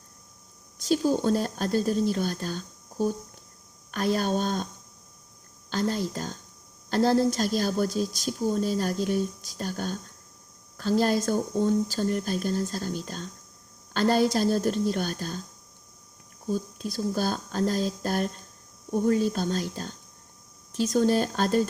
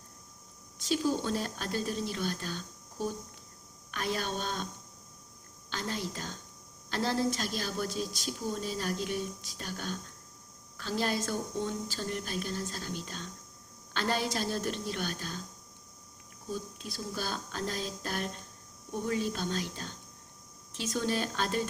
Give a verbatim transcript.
치부온의 아들들은 이러하다. 곧 아야와 아나이다. 아나는 자기 아버지 치부온의 나귀를 치다가 광야에서 온천을 발견한 사람이다. 아나의 자녀들은 이러하다. 곧 디손과 아나의 딸 오홀리바마이다. 디손의 아들들